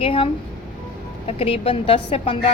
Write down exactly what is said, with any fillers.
हम तकरीबन दस से पंद्रह